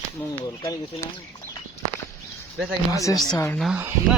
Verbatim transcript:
মঙ্গল কাল গেছিলাম মাছের চার না